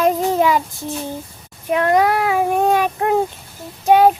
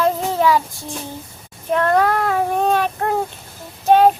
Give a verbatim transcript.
যাচ্ছি। চলো আমি এখন